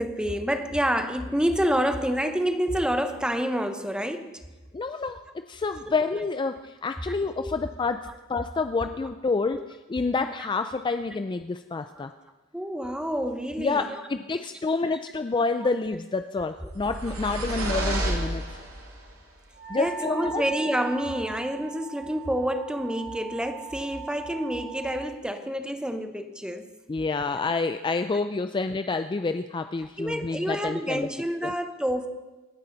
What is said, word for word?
Recipe. But yeah, it needs a lot of things. I think it needs a lot of time also, right? No, no, it's a very uh, actually uh, for the pas- pasta what you told in that half a time you can make this pasta. Oh wow, Yeah, really? it takes two minutes to boil the leaves. That's all. Not not even more than two minutes. Yeah, Just it two sounds minutes. very yummy. I am just looking forward to make it. Let's see if I can make it. I will definitely send you pictures. Yeah, I I hope you send it. I'll be very happy if you Even make you that have and send a mentioned picture. the tofu